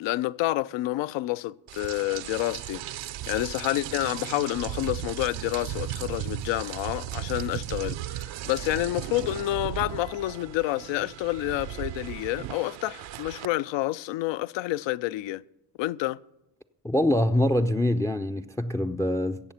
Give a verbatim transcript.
لأنه بتعرف إنه ما خلصت دراستي، يعني لسه حاليا عم بحاول إنه أخلص موضوع الدراسة وأتخرج من الجامعة عشان أشتغل. بس يعني المفروض إنه بعد ما أخلص من الدراسة أشتغل يا بصيدلية أو أفتح مشروعي الخاص إنه أفتح لي صيدلية. وأنت؟ والله مرة جميل يعني إنك تفكر